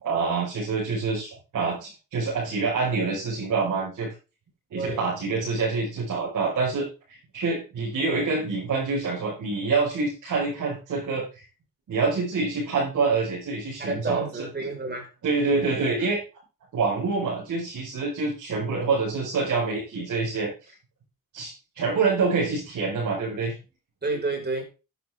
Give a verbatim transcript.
啊、其实就是啊、就是啊几个按钮的事情吧嘛，你就你就打对，几个字下去就找得到。但是却也也有一个隐患，就想说你要去看一看这个，你要去自己去判断，而且自己去寻找这，看找资讯是吗？对对对对，因为网络嘛，就其实就全部人或者是社交媒体这一些，其全部人都可以去填的嘛，对不对？对对对，